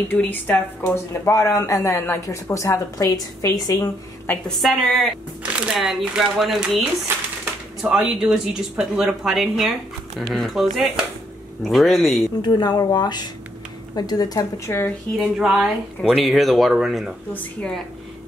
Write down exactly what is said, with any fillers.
duty stuff goes in the bottom, and then like you're supposed to have the plates facing like the center. So then you grab one of these. So all you do is you just put the little pot in here, mm-hmm. and close it. Really? Do an hour wash. I'm gonna do the temperature, heat and dry. When do you hear the water running though? You'll hear it.